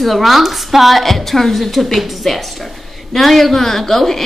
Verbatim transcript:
the wrong spot, it turns into a big disaster. Now you're going to go ahead